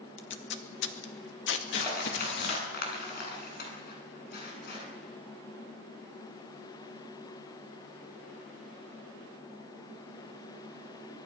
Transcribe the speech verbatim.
(no speech)